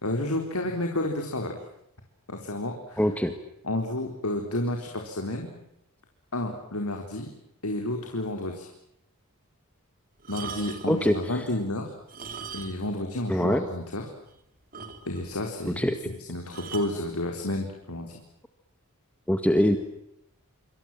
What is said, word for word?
Euh, je joue qu'avec mes collègues de travail, sincèrement. Ok. On joue euh, deux matchs par semaine, un le mardi et l'autre le vendredi. Mardi, on Ok. joue à vingt et une heures et vendredi, on joue à Ouais. vingt heures. Et ça, Ok. c'est c'est- c'est notre pause de la semaine, comme on dit. Ok. Et